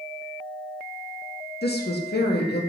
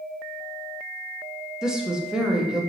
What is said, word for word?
This was very ill